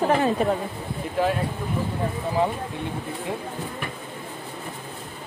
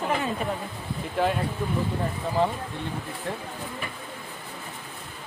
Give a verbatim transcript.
টাকা নিতে পারবেন। এটা একদম নতুন একটা মাল দিল্লি বুটিক্সের।